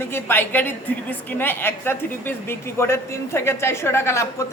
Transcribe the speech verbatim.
পাইকারি three piece কিনে একটা থ্রি পিস বিক্রি করে তিন থেকে চারশো টাকা লাভ করতে